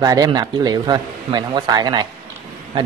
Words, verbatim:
Và đem nạp dữ liệu thôi, mình không có xài cái này.